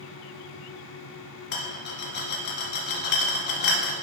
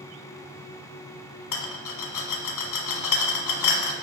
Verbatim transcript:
(no speech)